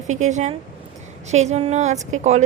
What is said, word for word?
notification, সেই জন্য আজকে কলেজ